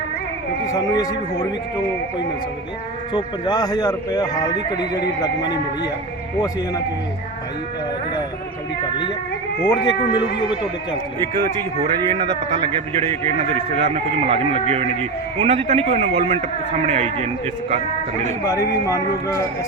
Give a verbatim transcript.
ਕਿਉਂਕਿ ਸਾਨੂੰ ਇਹ ਸੀ ਵੀ ਹੋਰ ਵੀ ਕਿਤੋਂ ਕੋਈ ਮਿਲ ਸਕਦੇ। ਸੋ ਪੰਜਾਹ ਹਜ਼ਾਰ ਰੁਪਏ ਹਾਲ ਦੀ ਘੜੀ ਜਿਹੜੀ ਡਰੱਗ ਮਨੀ ਮਿਲੀ ਆ ਉਹ ਅਸੀਂ ਇਹਨਾਂ ਤੋਂ ਭਾਈ ਜਿਹੜਾ ਰਿਕਵਰੀ ਕਰ ਲਈ ਹੈ। ਹੋਰ ਜੇ ਕੋਈ ਮਿਲੂਗੀ ਉਹ ਵੀ ਤੁਹਾਡੇ ਧਿਆਨ 'ਚ। ਇੱਕ ਚੀਜ਼ ਹੋਰ ਹੈ ਜੀ, ਇਹਨਾਂ ਦਾ ਪਤਾ ਲੱਗਿਆ ਵੀ ਜਿਹੜੇ ਇਹਨਾਂ ਦੇ ਰਿਸ਼ਤੇਦਾਰ ਨੇ ਕੁਝ ਮੁਲਾਜ਼ਮ ਲੱਗੇ ਹੋਏ ਨੇ ਜੀ, ਉਹਨਾਂ ਦੀ ਤਾਂ ਨਹੀਂ ਕੋਈ ਇਨਵੋਲਵਮੈਂਟ ਸਾਹਮਣੇ ਆਈ ਜੀ ਇਸ ਧੰਦੇ ਦੇ ਬਾਰੇ ਵੀ? ਮਾਨਯੋਗ